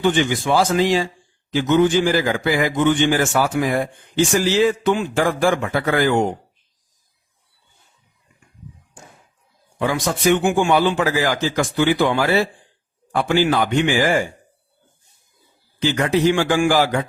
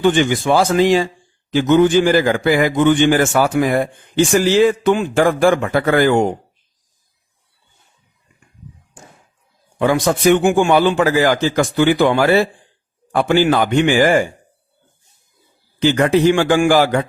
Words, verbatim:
तुझे विश्वास नहीं है कि गुरुजी मेरे घर पे है, गुरुजी मेरे साथ में है, इसलिए तुम दर दर भटक रहे हो। और हम सत्सेवकों को मालूम पड़ गया कि कस्तूरी तो हमारे अपनी नाभि में है, कि घट ही में गंगा, घट